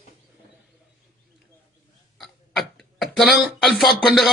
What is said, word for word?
Atanan Alpha Condé